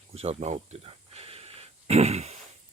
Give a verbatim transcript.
kui saad nautida.